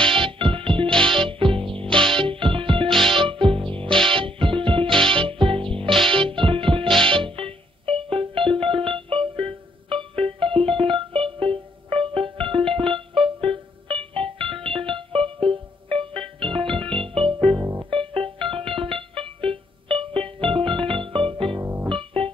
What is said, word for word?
(no speech)